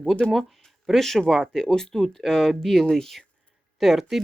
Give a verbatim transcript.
Будемо пришивати. Ось тут білий тертий